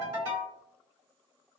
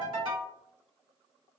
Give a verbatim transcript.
(no speech)